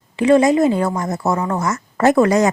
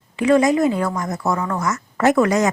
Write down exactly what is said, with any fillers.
ဒီလိုလိုက်လွှင့်နေတော့မှပဲကော်တော်တို့ဟာ drive ကိုလက်ရ